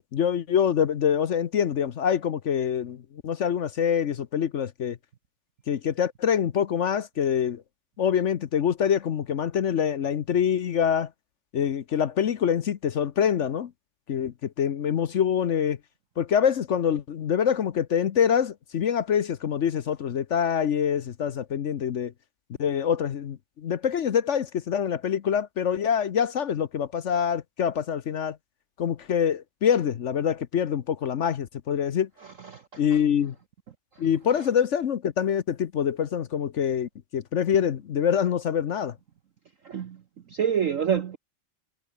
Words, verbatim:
Yo, yo de- de- o sea, entiendo, digamos, hay como que, no sé, algunas series o películas que, que, que te atraen un poco más, que obviamente te gustaría como que mantener la, la intriga, eh, que la película en sí te sorprenda, ¿no? Que, que te emocione, porque a veces cuando de verdad como que te enteras, si bien aprecias, como dices, otros detalles, estás al pendiente de, de otras, de pequeños detalles que se dan en la película, pero ya, ya sabes lo que va a pasar, qué va a pasar al final, como que pierde, la verdad que pierde un poco la magia, se podría decir. Y y por eso debe ser, ¿no? Que también este tipo de personas como que, que prefieren de verdad no saber nada. Sí, o sea,